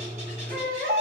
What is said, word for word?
(no speech)